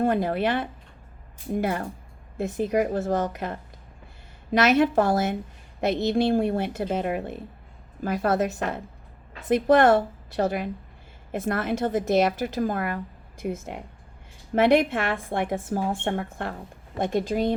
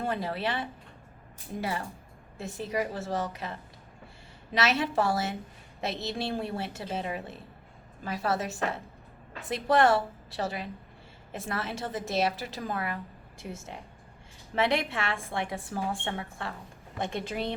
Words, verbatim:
Anyone know yet? No, the secret was well kept. Night had fallen. That evening we went to bed early. My father said, "Sleep well, children. It's not until the day after tomorrow, Tuesday." Monday passed like a small summer cloud, like a dream